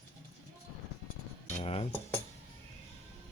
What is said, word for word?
Yan.